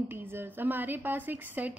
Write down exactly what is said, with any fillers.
teasers, हमारे पास एक set